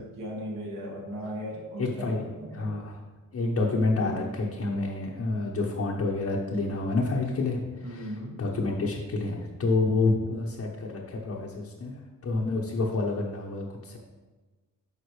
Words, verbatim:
एक फाइल, हाँ, एक डॉक्यूमेंट आ रखा है कि हमें जो फॉन्ट वगैरह लेना होगा ना फाइल के लिए, डॉक्यूमेंटेशन के लिए, तो वो सेट कर रखा है प्रोफेसर्स ने, तो हमें उसी को फॉलो करना होगा खुद से।